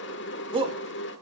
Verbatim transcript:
Bu